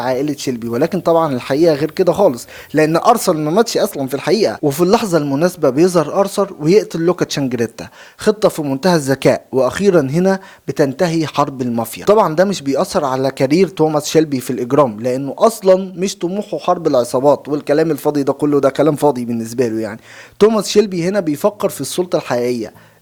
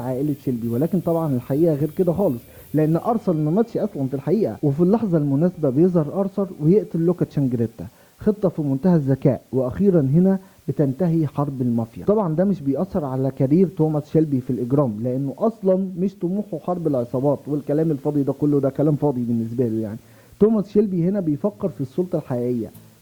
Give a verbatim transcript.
عائله شيلبي، ولكن طبعا الحقيقه غير كده خالص، لان ارثر ما ماتش اصلا في الحقيقه. وفي اللحظه المناسبه بيظهر ارثر ويقتل لوكا تشانجريتا، خطه في منتهى الذكاء. واخيرا هنا بتنتهي حرب المافيا. طبعا ده مش بيأثر على كارير توماس شيلبي في الاجرام، لانه اصلا مش طموحه حرب العصابات والكلام الفاضي ده كله، ده كلام فاضي بالنسبه له يعني. توماس شيلبي هنا بيفكر في السلطه الحقيقيه،